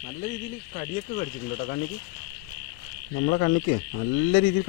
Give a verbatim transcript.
നല്ല രീതിയിൽ കടിയൊക്കെ കടിച്ചിട്ടുണ്ട് കേട്ടോ കണ്ണിക്ക്. നമ്മളെ കണ്ണിക്ക് നല്ല രീതിയിൽ